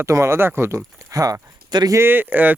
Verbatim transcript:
तुम्हाला दाखवतो. हां, तर हे